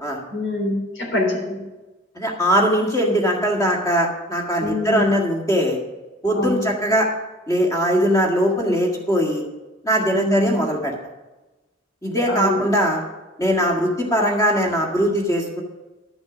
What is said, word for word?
ఆ! హ్మ్. చెప్పండి. చెప్పండి. అదే ఆరు ఎనిమిది గంటల దాకా నాకు ఆ నిద్ర హ్మ్. అన్నది ఉంటే, పొద్దున అవును. చక్కగా లే ఐదున్నర లోపున లేచిపోయి, నా దినచర్య హ్మ్. మొదలుపెడతాను. ఇదే అవును. కాకుండా నేను ఆ వృత్తిపరంగా నేను అభివృద్ధి చేసుకుంటూ